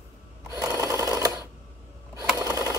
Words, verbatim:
(no speech)